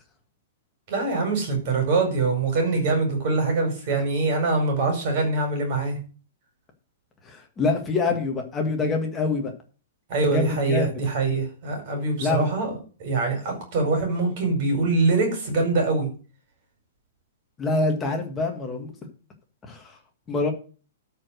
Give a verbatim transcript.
لا يا عم مش للدرجات دي، هو مغني جامد وكل حاجة، بس يعني ايه، انا ما بعرفش اغني، هعمل ايه معاه؟ لا في ابيو بقى، ابيو ده جامد قوي بقى. ده ايوه دي جامد حقيقة، دي جامد. حقيقة. ابي لا بصراحة يعني اكتر واحد ممكن بيقول ليركس جامدة قوي. لا انت عارف بقى مروان موسى. مروان